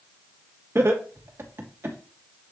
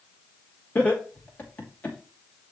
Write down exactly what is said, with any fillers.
(no speech)